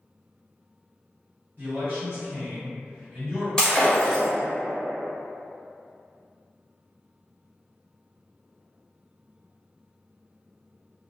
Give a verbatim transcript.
The elections came, and your...